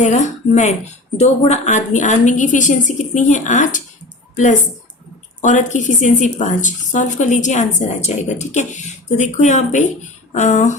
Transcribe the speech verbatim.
Man, दो गुणा आदमी, आदमी की इफिशियंसी कितनी है आठ प्लस औरत की इफिशियंसी पाँच। सॉल्व कर लीजिए, आंसर आ जाएगा। ठीक है, तो देखो यहाँ पे आ,